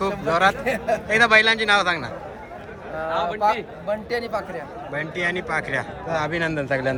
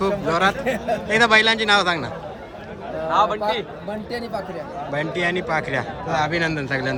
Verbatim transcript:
खूप जोरात. एकदा बैलांची नाव सांग ना. बंटी आणि पाखऱ्या. बंटी आणि पाखऱ्या. तर अभिनंदन सगळ्यांना.